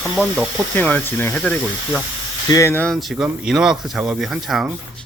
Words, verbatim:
한 번 더 코팅을 진행해 드리고 있고요. 뒤에는 지금 이너왁스 작업이 한창